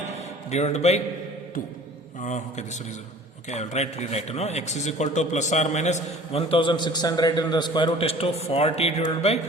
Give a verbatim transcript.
divided by two. Uh, okay, this is okay. I will write rewrite. You know, x is equal to plus or minus one thousand six hundred in the square root is to forty divided by